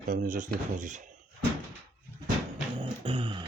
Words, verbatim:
pewnych rzeczy nie wchodzić.